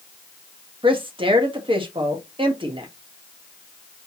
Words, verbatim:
Chris stared at the fishbowl, empty now.